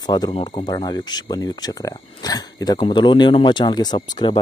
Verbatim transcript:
Father ನೋಡ್ಕೊಂಬರೋಣ ವೀಕ್ಷ ಬನ್ನಿ ವೀಕ್ಷಕರೇ. ಇದಕ್ಕೆ ಮೊದಲು ನೀವು ನಮ್ಮ ಚಾನಲ್ಗೆ ಸಬ್ಸ್ಕ್ರೈಬ್